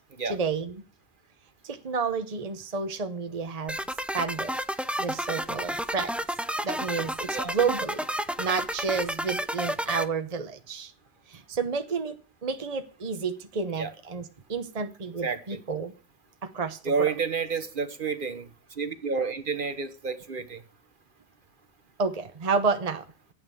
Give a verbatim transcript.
Yeah. Today, technology and social media have expanded the circle of friends. That means it's globally, not just within our village. So making it making it easy to Yeah. connect and instantly with Exactly. people across the Your world. internet is fluctuating. J B, your internet is fluctuating. Okay, how about now?